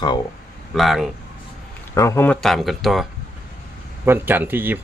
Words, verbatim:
เข้าล่างเอาเข้ามาตามกันต่อวันจันทร์ที่ยี่